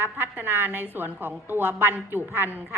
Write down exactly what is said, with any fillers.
พัฒนาในส่วนของตัวบรรจุภัณฑ์ค่ะ